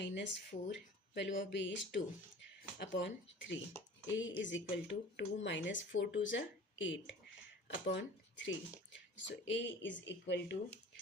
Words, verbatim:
minus four, value of b is two upon three. A is equal to two minus four to the eight upon three. So A is equal to